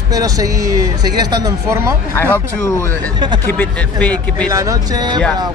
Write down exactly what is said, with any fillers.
Espero seguir, seguir estando en forma. I hope to keep it fit, keep it... En la noche... Yeah. Para